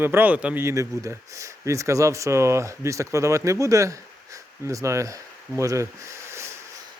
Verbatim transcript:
Ми брали, там її не буде. Він сказав, що більше так продавати не буде. Не знаю, може